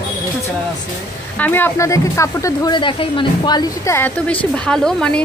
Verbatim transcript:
আমি আপনাদেরকে কাপড়টা ধরে দেখাই, মানে কোয়ালিটিটা এত বেশি ভালো, মানে